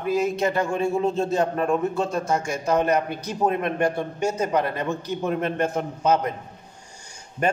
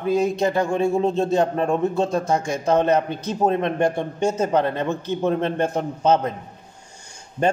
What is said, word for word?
আপনি এই ক্যাটাগরিগুলো যদি আপনার অভিজ্ঞতা থাকে তাহলে আপনি কি পরিমাণ বেতন পেতে পারেন এবং কি পরিমাণ বেতন পাবেন।